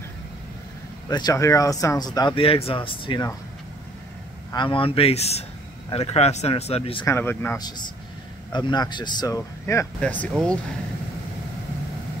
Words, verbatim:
Let y'all hear how it sounds without the exhaust, you know. I'm on base at a craft center, so that'd be just kind of obnoxious. Obnoxious. So yeah, that's the old